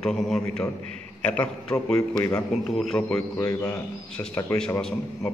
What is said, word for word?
সূত্ৰসমূহৰ ভিতৰত এটা সূত্ৰ প্ৰয়োগ কৰিবা, কোনটো সূত্ৰ প্ৰয়োগ কৰিবা চেষ্টা কৰি চাবাচোন।